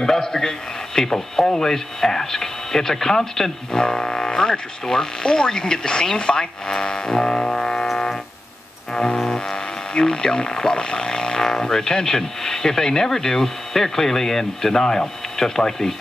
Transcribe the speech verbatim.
Investigate. People always ask. It's a constant furniture store, or you can get the same five. You don't qualify for attention. If they never do, they're clearly in denial, just like the